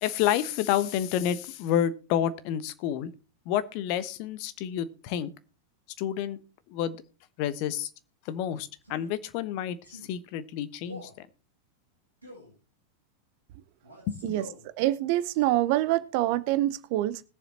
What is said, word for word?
If life without internet were taught in school, what lessons do you think student would resist the most, and which one might secretly change them? Yes, if this novel were taught in schools,